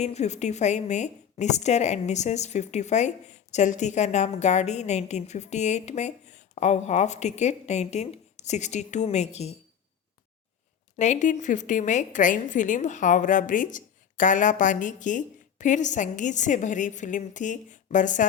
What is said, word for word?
Nineteen fifty five में mister and Mrs fifty five, चलती का नाम गाड़ी नाइनटीन फिफ्टी एट में और half ticket nineteen sixty two में की। नाइनटीन फिफ्टी में क्राइम फिल्म हावड़ा ब्रिज, काला पानी की। फिर संगीत से भरी फिल्म थी बरसात